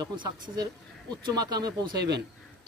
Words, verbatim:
যখন সাকসেসের উচ্চ মাকামে পৌঁছাইবেন